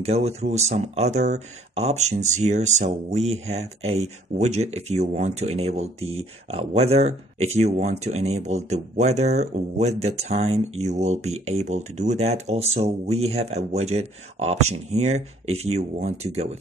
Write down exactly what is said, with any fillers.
go through some other options here. So we have a widget if you want to enable the uh, weather. If you want to enable the weather with the time, you will be able to do that. Also, we have a widget option here if you want to go